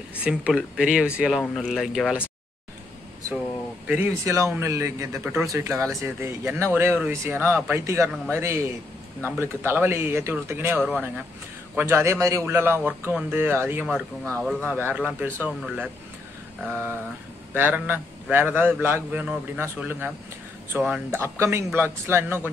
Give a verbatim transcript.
Simple, பெரிய விஷயம்லாம் ஒன்றும் இல்லை இங்கே வேலை. ஸோ பெரிய விஷயம்லாம் ஒன்றும் இல்லை இங்கே இந்த பெட்ரோல் சைட்டில் வேலை செய்யுது. என்ன ஒரே ஒரு விஷயம்னா, பைத்தியக்காரனுங்க மாதிரி நம்மளுக்கு தலைவலி ஏற்றி விடுறதுக்குனே வருவானுங்க. கொஞ்சம் அதே மாதிரி உள்ளெல்லாம் ஒர்க்கும் வந்து அதிகமாக இருக்குங்க, அவ்வளோதான். வேறெல்லாம் பெருசாக ஒன்றும் இல்லை. வேற என்ன, வேறு ஏதாவது விளாக் வேணும் அப்படின்னா சொல்லுங்கள். ஸோ அண்ட் அப்கமிங் விளாக்ஸ்லாம் இன்னும் கொஞ்சம்